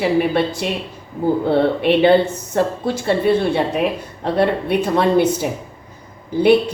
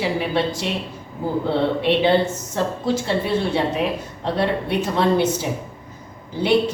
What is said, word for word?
में बच्चे एडल्ट सब कुछ कंफ्यूज हो जाते हैं अगर विथ वन मिस्टेक। लेकिन